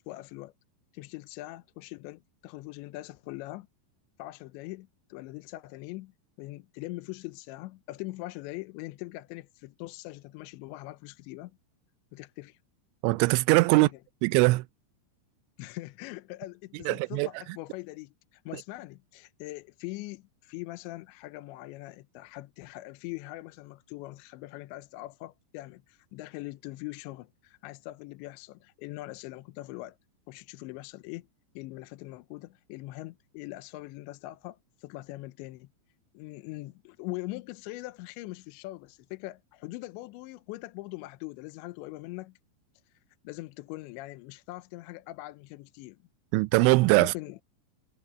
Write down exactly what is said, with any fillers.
توقف الوقت، تمشي تلت ساعه، تخش البنك تاخد الفلوس اللي انت عايزها كلها في عشر دقائق، تبقى تلت ساعه تانيين، وبعدين تلم فلوس تلت ساعه او تلم في عشر دقائق، وبعدين ترجع تاني في نص ساعه عشان تمشي بالراحه معاك فلوس كتيره وتختفي. هو انت تفكيرك كله كده؟ انت تطلع اكبر فايده ليك. ما اسمعني، في في مثلا حاجه معينه انت حد في حاجه مثلا مكتوبه متخبيه في حاجه انت عايز تعرفها، تعمل داخل الانترفيو شغل، عايز تعرف اللي بيحصل، النوع الاسئله ممكن تعرف الوقت، خش تشوف اللي بيحصل ايه، ايه الملفات الموجوده، ايه المهم، ايه الاسباب اللي انت عايز تعرفها، تطلع تعمل تاني. وممكن تستغل ده في الخير مش في الشر، بس الفكره حدودك برضه قوتك برضه محدوده، لازم حاجه قريبه منك، لازم تكون يعني مش هتعرف تعمل حاجه ابعد من كده بكتير. انت مبدع.